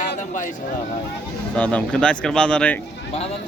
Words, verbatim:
দাম কিন্তু আজকের বাজারে বাজারে